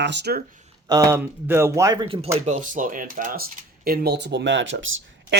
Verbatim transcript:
faster. Um, the Wyvern can play both slow and fast in multiple matchups.